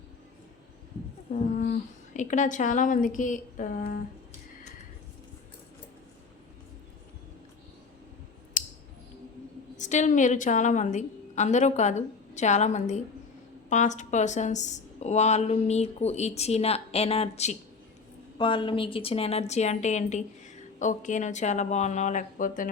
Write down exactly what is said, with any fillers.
ఇక్కడ చాలామందికి స్టిల్ మీరు చాలామంది, అందరూ కాదు చాలామంది పాస్ట్ పర్సన్స్ వాళ్ళు మీకు ఇచ్చిన ఎనర్జీ, వాళ్ళు మీకు ఇచ్చిన ఎనర్జీ అంటే ఏంటి, ఓకే నువ్వు చాలా బాగున్నావు, లేకపోతే